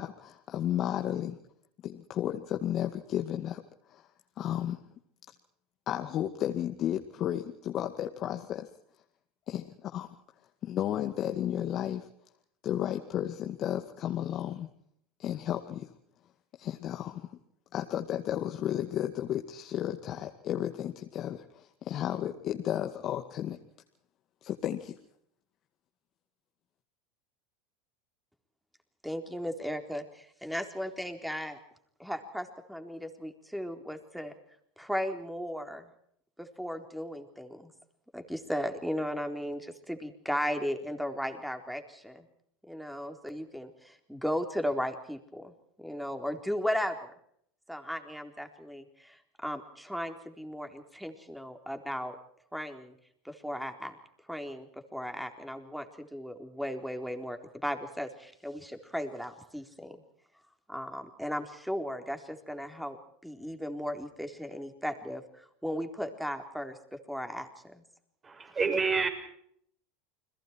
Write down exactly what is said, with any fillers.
of modeling the importance of never giving up. Um, I hope that he did pray throughout that process. And um, knowing that in your life, the right person does come along and help you. And um, I thought that that was really good, the way Shira tied everything together and how it, it does all connect. So thank you. Thank you, Miz Erica. And that's one thing God had pressed upon me this week too, was to pray more before doing things. Like you said, you know what I mean? Just to be guided in the right direction, you know, so you can go to the right people, you know, or do whatever. So I am definitely um, trying to be more intentional about praying before I act. praying before I act, and I want to do it way, way, way more, because the Bible says that we should pray without ceasing. Um, and I'm sure that's just going to help be even more efficient and effective when we put God first before our actions. Amen.